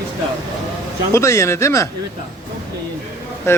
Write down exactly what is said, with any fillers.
Bu da yeni değil mi? Evet abi. Çok da yeni. Evet.